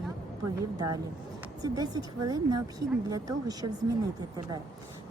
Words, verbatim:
повів далі. Ці десять хвилин необхідні для того, щоб змінити тебе.